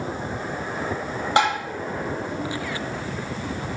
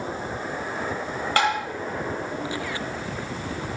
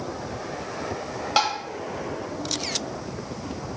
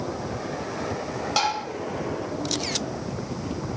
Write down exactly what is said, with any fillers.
(no speech)